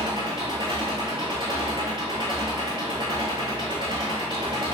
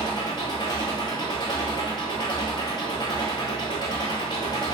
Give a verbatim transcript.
(no speech)